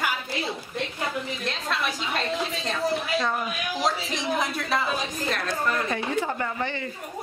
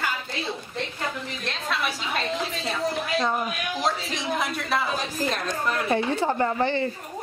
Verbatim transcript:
How bill? They kept him in the Guess how much he paid for his camera? Fourteen hundred dollars. He got a son. Hey, you talking about me?